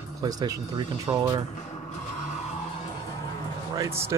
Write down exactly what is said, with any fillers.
PlayStation three controller. Right stick.